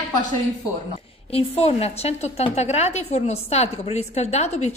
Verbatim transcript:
cuocere in forno. In forno a centottanta gradi, forno statico preriscaldato per